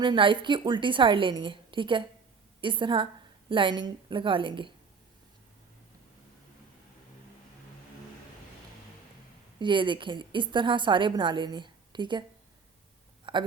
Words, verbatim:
हमने नाइफ़ की उल्टी साइड लेनी है, ठीक है। इस तरह लाइनिंग लगा लेंगे। ये देखें, इस तरह सारे बना लेने हैं, ठीक है। अब